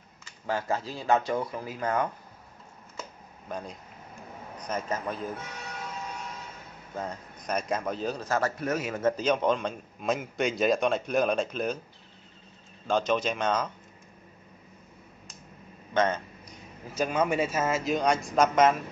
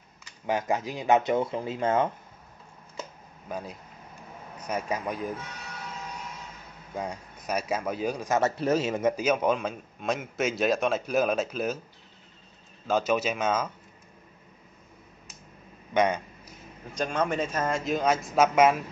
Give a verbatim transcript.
bà cả những đau châu không đi máu bà này xài cam bao dưỡng và xài cam bảo dưỡng là sao đánh lớn như là người tí ông phổ mình mình pin giới tôi đánh lớn là đánh lớn đo châu chai máu bà chắc máu bên đây tha dương anh đáp ban